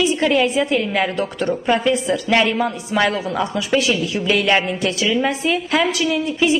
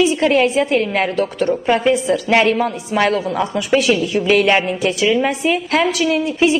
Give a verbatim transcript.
Fizika riyaziyyat elmləri doktoru professor Nəriman İsmayılovun altmış beş illik yubileylərinin keçirilməsi, həmçinin fizika